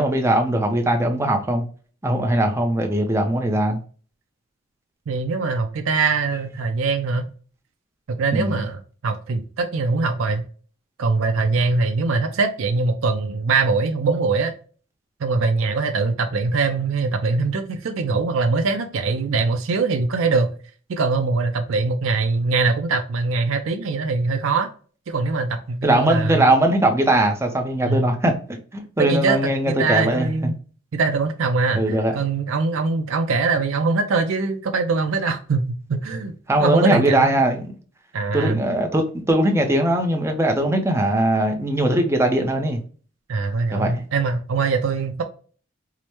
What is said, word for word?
mà bây giờ ông được học guitar thì ông có học không? À, hay là không, tại vì bây giờ không có thời gian. Thì nếu mà học guitar thời gian hả? Thực ra Ừ. nếu mà học thì tất nhiên là muốn học rồi. Còn về thời gian thì nếu mà sắp xếp dạng như một tuần ba buổi hoặc bốn buổi á, xong rồi về nhà có thể tự tập luyện thêm, hay là tập luyện thêm trước trước khi ngủ, hoặc là mới sáng thức dậy đàn một xíu thì có thể được. Chứ còn ở mùa là tập luyện một ngày ngày nào cũng tập mà ngày hai tiếng hay gì đó thì hơi khó. Chứ còn nếu mà tập Thế kiểu là ông như vẫn, thế là là ông vẫn thích học guitar à? Sao sau khi nghe tôi nói tất tôi nhiên chứ nó- tập nghe nghe tôi kể guitar vậy. tôi, guitar tôi vẫn thích học mà. Ừ, được ạ. Còn ông ông ông kể là vì ông không thích thôi, chứ có phải tôi không thích đâu. Không, Ông tôi không vẫn có thích học thích hả? guitar nha. Tôi thích, À, ờ, tôi tôi cũng thích nghe tiếng nó, nhưng mà với lại tôi cũng thích hả, nhưng mà tôi thích guitar điện hơn ý. À phải Kiểu vậy. học em mà ông ơi, giờ tôi có